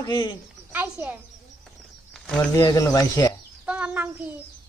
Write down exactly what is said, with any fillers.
কি আইছে তোমার বিয়ে গেল বাইশে তোমার নাম কি